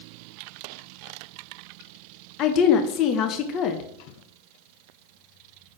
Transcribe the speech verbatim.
I do not see how she could.